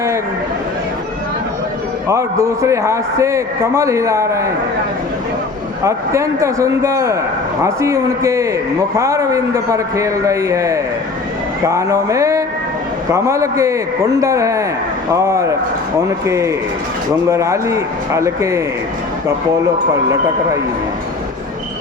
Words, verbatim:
और दूसरे हाथ से कमल हिला रहे हैं। अत्यंत सुंदर हंसी उनके मुखारविंद पर खेल रही है। कानों में कमल के कुंडल हैं और उनके घुंघराली अलके कपोलों पर लटक रही हैं।